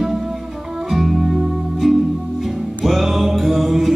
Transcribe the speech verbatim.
(no speech)